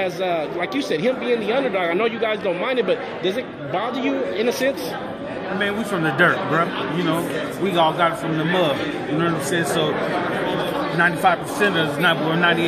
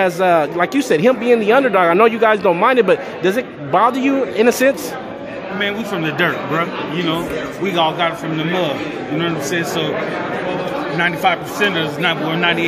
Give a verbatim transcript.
As uh, like you said, him being the underdog, I know you guys don't mind it, but does it bother you in a sense? I mean, we from the dirt, bro. You know, we all got it from the mud. You know what I'm saying? So ninety-five percent is not, we're ninety-eight.